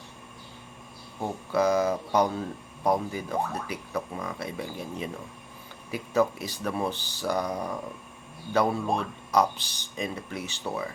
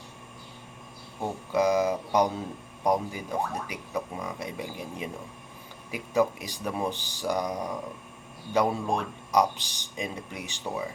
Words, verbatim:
Hoka pound, pounded of the TikTok, mga kaibigan. You know, TikTok is the most uh, download apps in the Play Store.